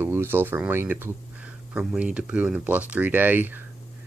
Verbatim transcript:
Woozle from Winnie the Pooh, from Winnie the Pooh and the Blustery Day.